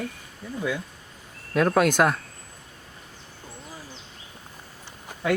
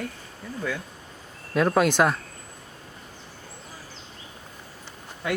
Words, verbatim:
Yan na ba yan? Meron pang isa. Ay,